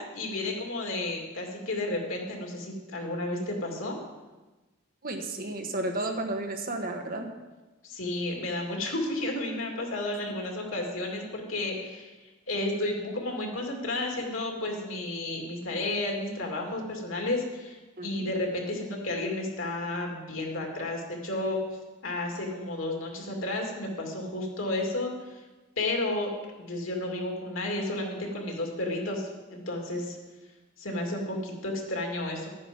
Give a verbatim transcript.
y viene como de casi que de repente, no sé si alguna vez te pasó. Uy, sí, sobre todo cuando vives sola, ¿verdad? Sí, me da mucho miedo y me ha pasado en algunas ocasiones porque eh, estoy como muy concentrada haciendo pues mi- mis tareas, mis trabajos personales y de repente siento que alguien me está viendo atrás. De hecho, hace como dos noches atrás me pasó justo eso, pero pues, yo no vivo con nadie, solamente con mis dos perritos. Entonces se me hace un poquito extraño eso.